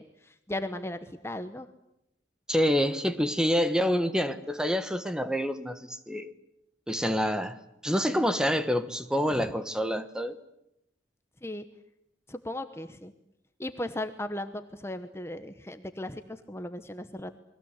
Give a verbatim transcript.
ya de manera digital, ¿no? Sí, sí, pues sí, ya, ya últimamente, o sea, ya se usan arreglos más, este, pues en la, pues no sé cómo se llame, pero pues supongo en la consola, ¿sabes? Sí, supongo que sí. Y pues hab- hablando pues obviamente de, de clásicos, como lo mencioné hace rato,